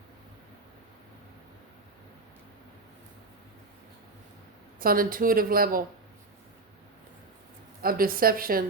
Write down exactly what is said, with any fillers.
It's on an intuitive level of deception